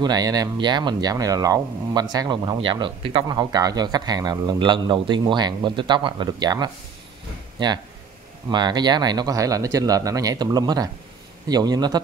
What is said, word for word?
Cái này anh em, giá mình giảm này là lỗ banh xác luôn, mình không giảm được. TikTok nó hỗ trợ cho khách hàng nào lần lần đầu tiên mua hàng bên TikTok á, là được giảm đó nha. Mà cái giá này nó có thể là nó chênh lệch là nó nhảy tùm lum hết à. Ví dụ như nó thích